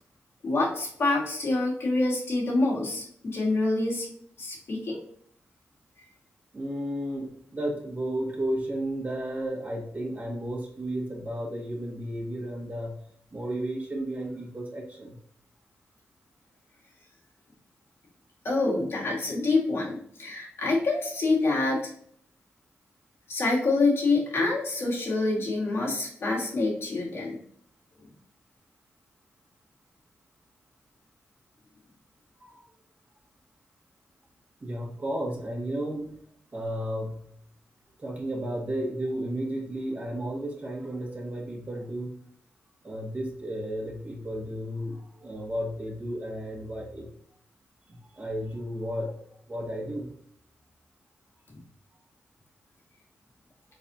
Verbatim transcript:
What sparks your curiosity the most, generally s- speaking? Mm, that's a good question. That I think I'm most curious about the human behavior and the motivation behind people's action. Oh, that's a deep one. I can see that psychology and sociology must fascinate you then. Yeah, of course. And you know, uh, talking about they do immediately, I'm always trying to understand why people do uh, this, uh, like people do uh, what they do and why it I do what what I do.